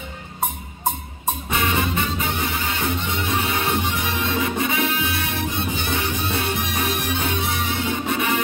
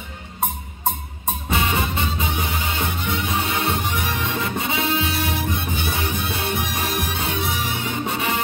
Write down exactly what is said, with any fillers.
(no speech)